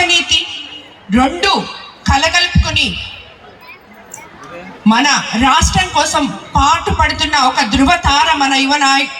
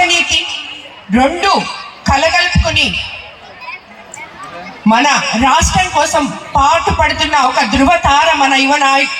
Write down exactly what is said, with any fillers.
నీతి రెండు కలగలుపుకొని మన రాష్ట్రం కోసం పాటు పడుతున్న ఒక ధృవ తార మన యువ నాయకుడు